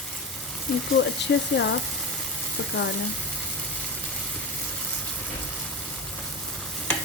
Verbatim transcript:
इनको अच्छे से आप पका लें।